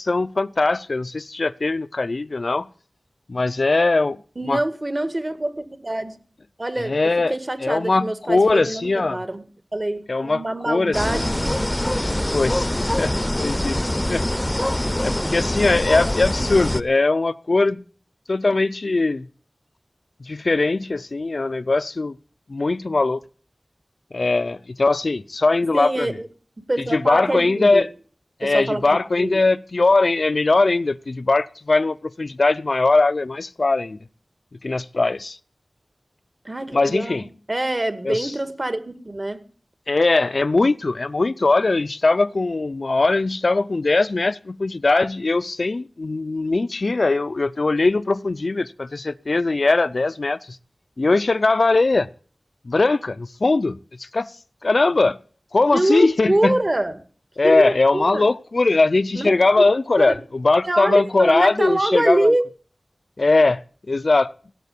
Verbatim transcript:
são fantásticas. Não sei se você já teve no Caribe ou não, mas é uma, Não fui, não tive a oportunidade. Olha, eu fiquei é, é chateada que uma meus pais cor foram e não me assim, ó. levaram. Eu falei, É uma uma cor maldade. assim. Pois, acredito. É porque assim, é, é é absurdo. É uma cor totalmente diferente, assim, é um negócio muito maluco. É, então, assim, só indo lá Sim, para ver. é- o E de pessoal fala que barco é ainda lindo. é, O pessoal é, de fala que é barco ainda lindo. é pior, hein, é melhor ainda, porque de barco tu vai numa profundidade maior, a água é mais clara ainda do que nas praias. Ai, que Mas legal. enfim, É eu, bem s- transparente, né? é, é muito, é muito. Olha, a gente estava com uma hora, a gente estava com dez metros de profundidade. Eu sem mentira, eu, eu, eu olhei no profundímetro para ter certeza e era dez metros. E eu enxergava areia branca no fundo. Eu disse, "Cas- caramba, como Que assim?" loucura! Que É, é uma loucura! loucura. A gente Não enxergava âncora. O barco você estava olha e fala, mas tá ancorado, logo enxergava âncora. ali. É, exato.